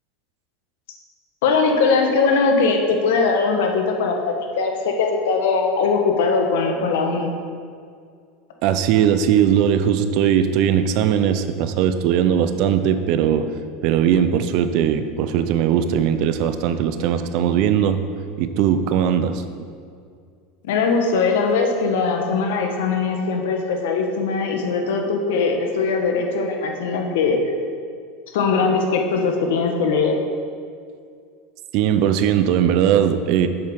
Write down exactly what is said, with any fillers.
Hola Nicolás, qué bueno que te pude agarrar un ratito para platicar. Sé que has estado algo ocupado con, con la uni. Así es, así es, Lore. Justo estoy, estoy en exámenes, he pasado estudiando bastante, pero, pero bien, por suerte, por suerte me gusta y me interesa bastante los temas que estamos viendo. ¿Y tú, cómo andas? Me da gusto, ¿eh? La verdad es que la semana de exámenes siempre es pesadísima y sobre todo tú que estudias derecho, me imagino que son grandes textos los que tienes que leer. Cien por ciento, en verdad. eh,